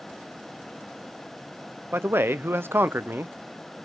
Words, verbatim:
By the way, who has conquered me?